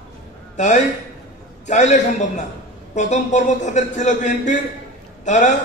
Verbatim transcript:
তাই চাইলে সম্ভব না। প্রথম পর্ব তাদের ছিল বিএনপির, তারা